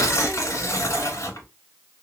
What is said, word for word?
(no speech)